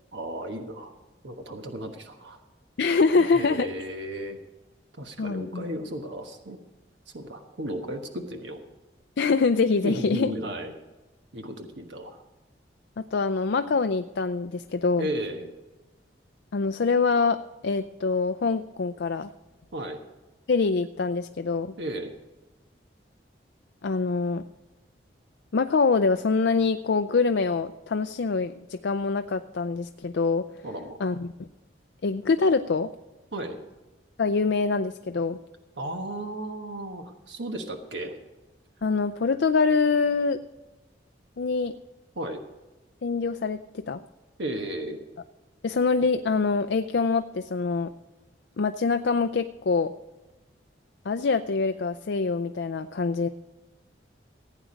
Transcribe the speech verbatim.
ああ、いいな。なんか食べたくなってきたな。ええ、確かにおかゆ、そうだ、そう、そうだ。今度おかゆ作ってみよぜひぜひ。う。はい。いいこと聞いたわ。あと、あの、マカオに行ったんですけど、えあの、それは、えっと、香港からえ、はい。フェリーで行ったんですけど、ええ、あの、マカオではそんなにこうグルメを楽しむ時間もなかったんですけど、あら。あの、エッグタルトはい。が有名なんですけど、ああ、そうでしたっけ？あの、ポルトガルにはい。占領されてた。ええ、で、そのり、あの、影響もあって、その、街中も結構、アジアというよりかは西洋みたいな感じ